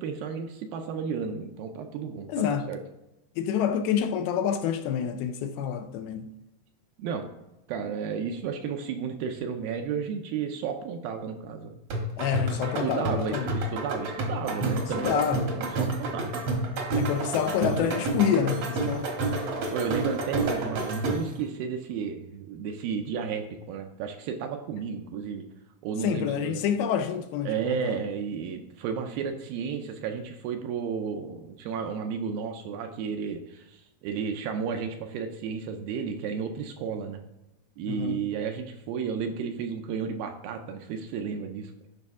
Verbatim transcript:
pensão a gente se passava de ano, então tá tudo bom. Tá Exato. Tudo certo. E teve uma época que a gente apontava bastante também, né? Tem que ser falado também. Não, cara, é, isso acho que no segundo e terceiro médio a gente só apontava, no caso. É, a gente só apontava. Estudava, estudava, estudava. Né? Estudava. Só apontava. E quando precisava correr atrás, a gente corria, né? Eu lembro até, cara, não vou esquecer desse, desse dia épico, né? Eu acho que você tava comigo, inclusive. Ou sempre, né? A gente sempre tava junto quando a gente É, tava. E foi uma feira de ciências que a gente foi pro... Tinha um, um amigo nosso lá que ele, ele chamou a gente pra feira de ciências dele, que era em outra escola, né? E uhum. aí a gente foi, eu lembro que ele fez um canhão de batata, não sei se você lembra disso.